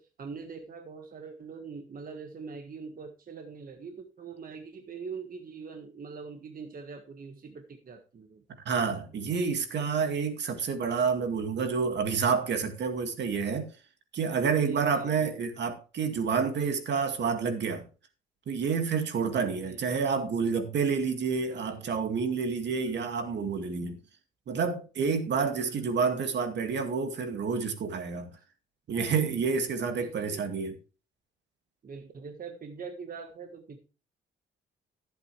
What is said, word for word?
हमने देखा है बहुत सारे लोग, मतलब जैसे मैगी उनको अच्छे लगने लगी तो फिर वो मैगी पे ही उनकी जीवन, मतलब उनकी दिनचर्या पूरी उसी पे टिक जाती है। हाँ, ये इसका एक सबसे बड़ा मैं बोलूंगा जो अभिशाप कह सकते हैं वो इसका ये है कि अगर एक बार आपने आपकी जुबान पे इसका स्वाद लग गया तो ये फिर छोड़ता नहीं है। चाहे आप गोलगप्पे ले लीजिए, आप चाउमीन ले लीजिए, या आप मोमो ले लीजिए, मतलब एक बार जिसकी जुबान पे स्वाद बैठ गया वो फिर रोज इसको खाएगा। ये ये इसके साथ एक परेशानी है। बिल्कुल, जैसे पिज्जा की बात है तो